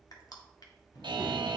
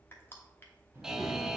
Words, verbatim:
(no speech)